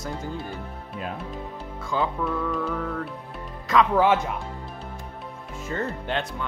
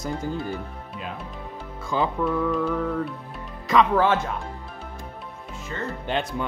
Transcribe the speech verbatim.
Same thing you did. Yeah. Copper... Copper Raja. Sure. That's my